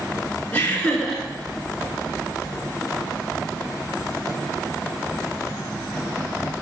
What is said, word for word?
(no speech)